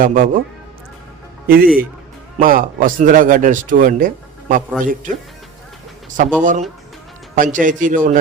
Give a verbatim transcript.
రాంబాబు, ఇది మా వసుంధరా gardens two అండి, మా ప్రాజెక్టు సబ్బవరం పంచాయతీలో ఉన్న